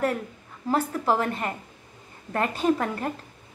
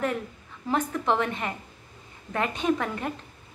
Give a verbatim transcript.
बादल मस्त पवन है, बैठे पनघट